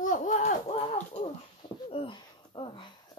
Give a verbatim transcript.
Whoa, whoa, whoa, oh, oh, oh.